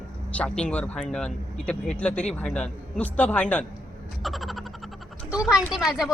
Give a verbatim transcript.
चॅटिंगवर भांडण, इथे भेटलं तरी भांडण, नुसतं भांडण. तू भांडते माझ्या